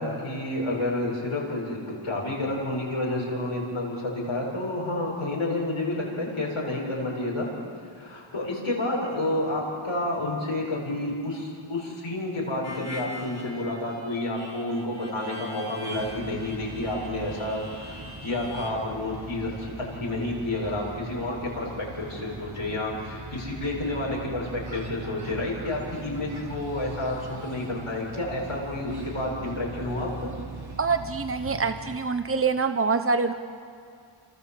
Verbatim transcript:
कि अगर सिर्फ़ ज चाबी गलत होने की वज़ह से उन्होंने इतना गुस्सा दिखाया, तो हाँ, कहीं न कहीं मुझे भी लगता है कि ऐसा नहीं करना चाहिए था। तो इसके बाद अ, आपका उनसे कभी उस उस सीन के बाद कभी आपकी उनसे मुलाकात हुई, आपको उनको बताने का मौका मिला कि नहीं देखिए आपने ऐसा किया था और वो चीज़ अच्छी अच्छी नहीं थी, अगर आप किसी और के पर्सपेक्टिव से सोचें या किसी देखने वाले के पर्सपेक्टिव से सोचें, राइट? कि आपकी इमेज को ऐसा सूट नहीं करता है। क्या ऐसा कोई उसके बाद इंटरेक्शन हुआ आपका? अ, जी नहीं, एक्चुअली उनके लिए ना बहुत सारे